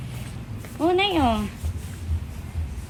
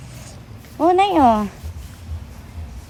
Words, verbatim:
Oh, nay, oh.